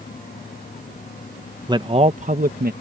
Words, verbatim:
Let all public men